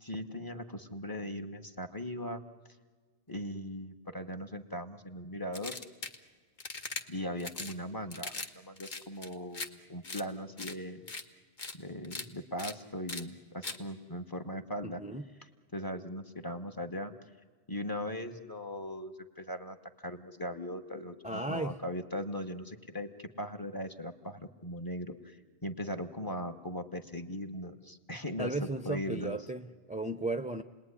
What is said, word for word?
sí tenía la costumbre de irme hasta arriba y por allá nos sentábamos en un mirador y había como una manga. Una manga es como un plano así de, de, de pasto y así como en forma de falda. Ujú. Entonces a veces nos tirábamos allá y una vez nos empezaron a atacar unas gaviotas, nosotros no, Ay, gaviotas no, yo no sé qué era, qué pájaro era eso, era pájaro como negro y empezaron como a, como a perseguirnos y tal nos vez un tocó irnos. sopilote o un cuervo, ¿no?